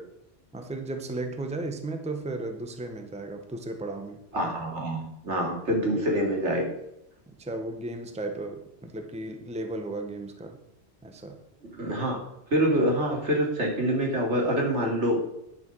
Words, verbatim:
हाँ, फिर जब सेलेक्ट हो जाए इसमें तो फिर दूसरे में जाएगा, दूसरे पड़ाव में। हाँ हाँ हाँ, फिर दूसरे में जाएगा। अच्छा, वो गेम्स टाइप, मतलब कि लेवल होगा गेम्स का, ऐसा। हाँ फिर हाँ फिर सेकंड में क्या होगा, अगर मान लो